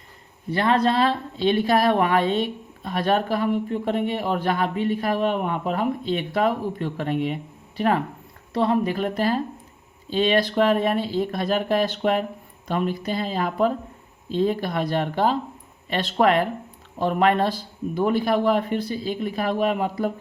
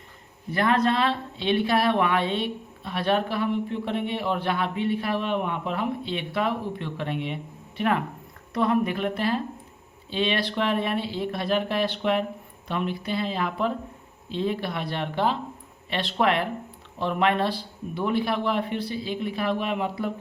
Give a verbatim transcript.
जहाँ जहाँ ए लिखा है वहाँ एक हज़ार का हम उपयोग करेंगे और जहाँ बी लिखा हुआ है वहाँ पर हम एक का उपयोग करेंगे, ठीक ना। तो हम देख लेते हैं ए स्क्वायर यानी एक हज़ार का स्क्वायर, तो हम लिखते हैं यहाँ पर एक हज़ार का स्क्वायर और माइनस दो लिखा हुआ है, फिर से एक लिखा हुआ है, मतलब